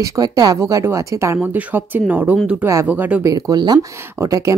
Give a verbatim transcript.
বেশ কয়েকটা অ্যাভোকাডো আছে, তার মধ্যে সবচেয়ে নরম দুটো অ্যাভোকাডো বের করলাম, ওটাকে